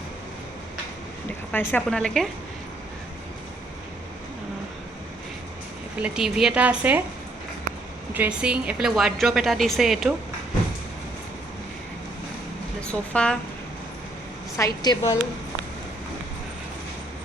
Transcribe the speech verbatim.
দেখা পাইছে আপোনালোকে এফালে টিভি এটা আছে ড্ৰেছিং এফালে ৱাৰ্ড্ৰপ এটা দিছে এইটো সোফা সাইড টেবল